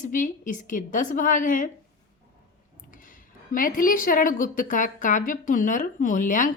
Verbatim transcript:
भी इसके दस भाग हैं। मैथिली शरण गुप्त का काव्य पुनर्मूल्यांकन